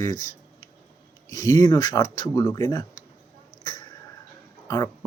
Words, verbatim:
হীন ও স্বার্থগুলোকে না আমরা